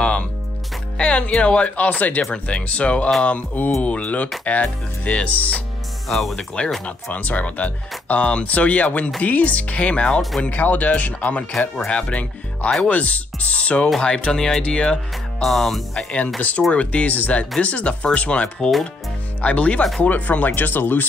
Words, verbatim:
Um, and you know what? I'll say different things. So, um, ooh, look at this. Oh, well, the glare is not fun. Sorry about that. Um, so yeah, when these came out, when Kaladesh and Amonkhet were happening, I was so hyped on the idea. Um, and the story with these is that this is the first one I pulled. I believe I pulled it from like just a loose